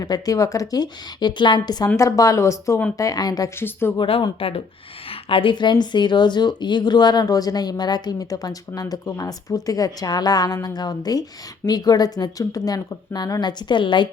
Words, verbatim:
ప్రతి ఒక్కరికి ఇట్లాంటి సందర్భాలు వస్తూ ఉంటాయి, ఆయన రక్షిస్తూ కూడా ఉంటాడు. అది ఫ్రెండ్స్, ఈరోజు ఈ గురువారం రోజున ఈ మిరాకిల్ మీతో పంచుకున్నందుకు మనస్ఫూర్తిగా చాలా ఆనందంగా ఉంది. మీకు కూడా నచ్చుంటుంది అనుకుంటున్నాను. నచ్చితే లైక్